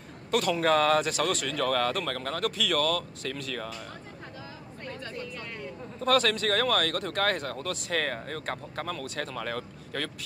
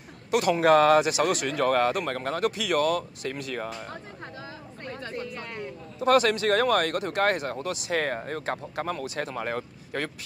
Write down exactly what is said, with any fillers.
都痛㗎，隻手都損咗㗎，都唔係咁簡單，都 P 咗四五次㗎。我即係拍咗四五次嘅。都拍咗四五次㗎，因為嗰條街其實好多車啊，你要夾夾啱冇車，同埋你又又要